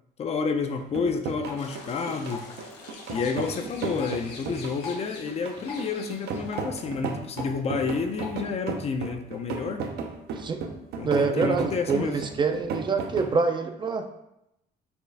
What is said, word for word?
toda hora é a mesma coisa, toda hora tá machucado. E é igual você falou, né? Em todo jogo ele é, ele é o primeiro, assim, que não vai pra cima, né? Tipo, se derrubar ele, já era o time, né? É o melhor. Sim, é verdade. Como eles querem já quebrar ele pra,